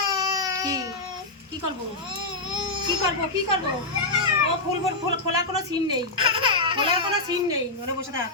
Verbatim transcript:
কি কি করবো কি করবো কি করবো ও ফুল ফুল খোলার কোনো সিন নেই খোলার কোনো সিন নেই ঘরে বসে থাক